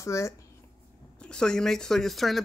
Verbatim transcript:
it. So you make, so you just turn the